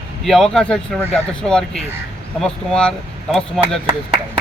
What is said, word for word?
ఈ అవకాశం ఇచ్చినటువంటి అధ్యక్షుల వారికి నమస్కారం నమస్కారం తెలియజేస్తాను.